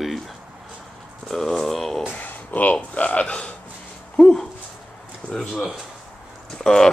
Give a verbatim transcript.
Oh, oh God. Whew. There's a, uh,